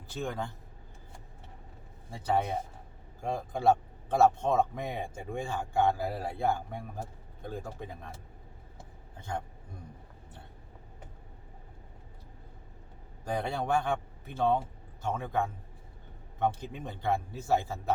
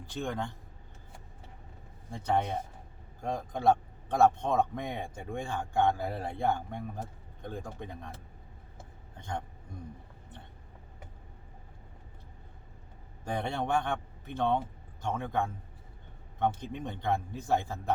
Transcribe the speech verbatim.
เชื่อนะในใจอ่ะก็ก็รักก็รักพ่อรักแม่แต่ด้วยสถานการณ์หลายๆอย่างแม่งมันก็เลยต้องเป็นอย่างนั้นนะครับอืมแต่ก็ยังว่าครับพี่น้องท้องเดียวกันความคิดไม่เหมือนกันนิสัยสันดาน